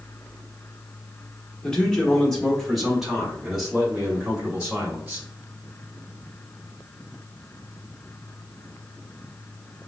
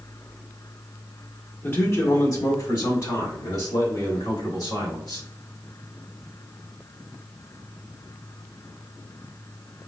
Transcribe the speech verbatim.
The two gentlemen smoked for some time in a slightly uncomfortable silence.